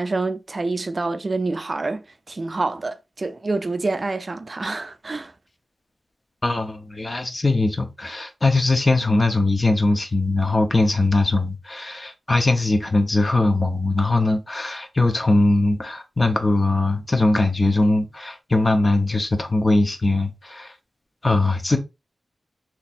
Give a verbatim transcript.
男生才意识到这个女孩儿挺好的，就又逐渐爱上她。哦，原来是这一种，那就是先从那种一见钟情，然后变成那种发现自己可能只是荷尔蒙，然后呢，又从那个这种感觉中，又慢慢就是通过一些呃自